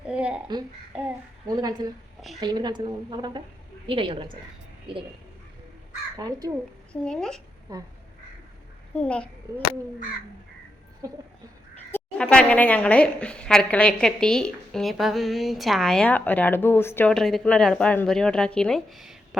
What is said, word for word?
മൂന്ന് കാണിച്ചെന്ന് കയ്യിൽ കാണിച്ചെന്ന് അവിടെ അവിടെ ഈ കൈ കൊണ്ട് കാണിച്ചത് ഈ കൈ കാണിക്കൂ അപ്പം അങ്ങനെ ഞങ്ങൾ അടുക്കളയൊക്കെ എത്തി. ഇനിയിപ്പം ചായ ഒരാൾ ബൂസ്റ്റ് ഓർഡർ ചെയ്തിട്ടുള്ള ഒരാൾ പഴംപൊരി ഓർഡർ ആക്കിയെന്ന്.